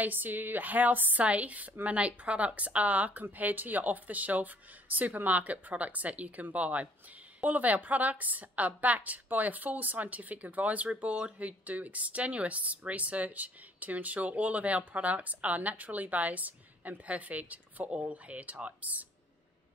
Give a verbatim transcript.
you how safe Monat products are compared to your off-the-shelf supermarket products that you can buy. All of our products are backed by a full scientific advisory board who do extenuous research to ensure all of our products are naturally based and perfect for all hair types.